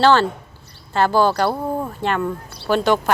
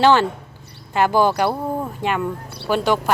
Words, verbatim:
นอนถ้าบ่ก็อู้ยามฝนตก